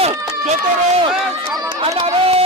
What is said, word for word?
সতেরো আঠারো